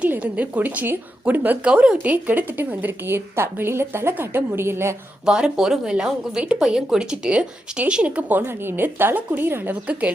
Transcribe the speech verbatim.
இருந்து குடிச்சு குடும்ப கௌரவத்தையே கெடுத்துட்டு வந்திருக்கியே, த வெளியில தலை காட்ட முடியல. வார போறவங்க எல்லாம் உங்க வீட்டு பையன் குடிச்சிட்டு ஸ்டேஷனுக்கு போனானேன்னு தலை குடிகிற அளவுக்கு